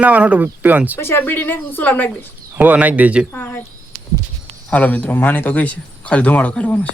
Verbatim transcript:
ના વાહટો પીવાનું છે પછી આ બીડીને હું સુલામ નાખી દઈશ હો નાખી દેજે હા હા હાલો મિત્રો માની તો ગઈ છે ખાલી ધુમાડો કાઢવાનો છે